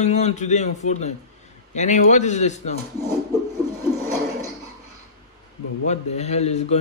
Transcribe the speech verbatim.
going on today on Fortnite? Yani, what is this now? But what the hell is going on?